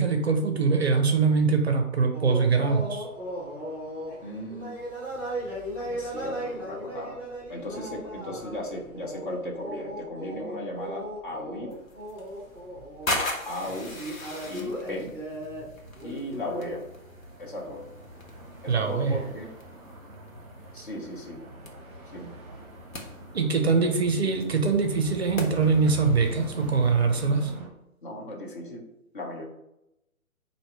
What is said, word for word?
Rico al futuro eran solamente para posgrados. Mm, es cierto, la verdad. Entonces, se- entonces ya sé, ya sé cuál te conviene. Te conviene una llamada A U I, A U I P y la web. Esas dos. Esas La dos O E. porque... Sí, sí, sí. Sí. ¿Y qué tan difícil, qué tan difícil es entrar en esas becas o con ganárselas? No, no es difícil. La mayoría